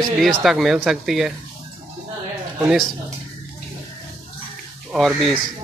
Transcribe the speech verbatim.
बीस तक मिल सकती है, उन्नीस और बीस।